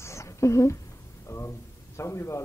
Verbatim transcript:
Mm-hmm. Um, tell me about